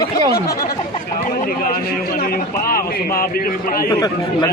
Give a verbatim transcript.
Gana yung ano yung paa, sumabit yung payo.